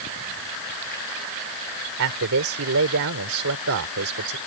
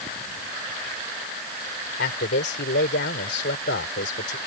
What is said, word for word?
After this, he lay down and slept off his fatigue.